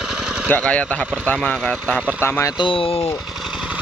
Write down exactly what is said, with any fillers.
Nggak kayak tahap pertama. Tahap pertama itu